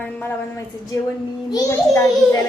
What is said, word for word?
मला बनवायचं जेवण. मी मुगाची डाळ भिजायला